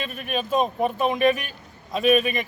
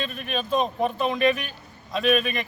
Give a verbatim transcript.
ఎంతో కొరత ఉండేది. అదేవిధంగా